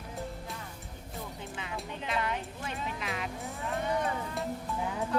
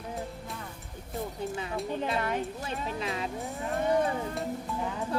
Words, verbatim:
โชคให้มาในกำด้วยเป็นหนาด้วย